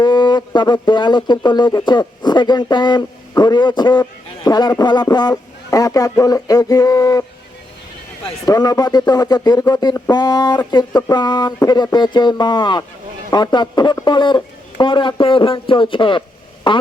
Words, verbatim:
তবে দেয়ালে কিন্তু লেগেছে। Second time ঘুরিয়েছে। খেলার ফলাফল এক এক গোলে এগিয়ে। ধন্যবাদ দিতে হচ্ছে দীর্ঘদিন পর কিন্তু প্রাণ ফিরে পেয়েছে মাঠ, অর্থাৎ ফুটবলের পরে একটা ইভেন্ট চলছে।